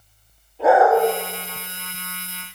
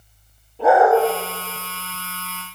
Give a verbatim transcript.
(no speech)